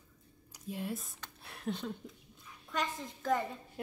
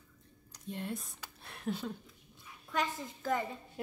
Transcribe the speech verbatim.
Yes. Quest is good.